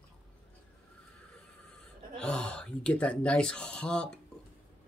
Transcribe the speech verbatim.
Oh, you get that nice hop